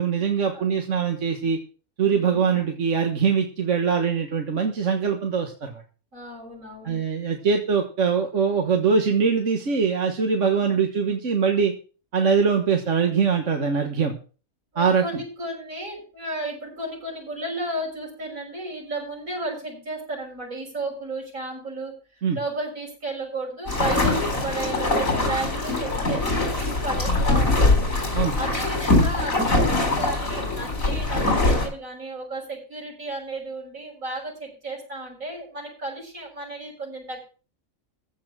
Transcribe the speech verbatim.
నువ్వు నిజంగా పుణ్యస్నానం చేసి, సూర్య భగవానుడికి అర్ఘ్యం ఇచ్చి వెళ్ళాలనేటువంటి మంచి సంకల్పంతో వస్తారు వాళ్ళు. ఆ! అవునవును. ఆహ్, చేత్తో ఒక ఒ ఒక దోసెడు నీళ్లు తీసి, ఆ సూర్య భగవానుడికి చూపించి, మళ్ళీ ఆ నదిలో వంపేస్తారు. అర్ఘ్యం అంటారు దాన్ని అర్ఘ్యం. ఆ! ఆ రకం కొన్ని కొన్ని ఆహ్, ఇప్పుడు కొన్ని కొన్ని గుళ్ళల్లో చూస్తేనండి, ఇట్లా ముందే వాళ్ళు చెక్ చేస్తారనమాట. ఈ సోపులు, షాంపూలు హ్మ్. లోపల తీసుకెళ్ళకూడదు. బయట తీసి పడేయాలని ఇలాంటివి చెక్ చేసి తీసి పడేస్తా ఉంటారు. అవును. అదే విధంగా నదులు గాని, నది, నది దగ్గర గాని ఒక సెక్యూరిటీ అనేది ఉండి బాగా చెక్ చేస్తా ఉంటే, మనకి కలుష్యం అనేది కొంచెం తగ్